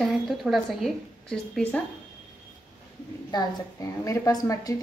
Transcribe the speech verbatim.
चाहे तो थोड़ा सा ये क्रिस्पी सा डाल सकते हैं। मेरे पास मर्ची